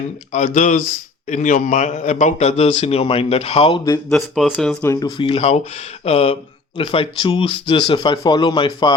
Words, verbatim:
others in your mind, about others in your mind, that how th- this person is going to feel, how uh, if I choose this, if I follow my father,